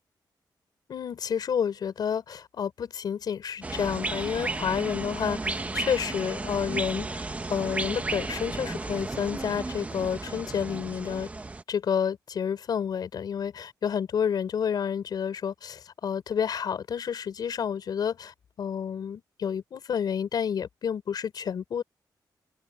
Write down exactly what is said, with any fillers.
嗯，其实我觉得，呃，不仅仅是这样的，因为华人的话，确实，呃，人，呃，人的本身就是可以增加这个春节里面的这个节日氛围的，因为有很多人就会让人觉得说，呃，特别好。但是实际上我觉得，嗯、有一部分原因，但也并不是全部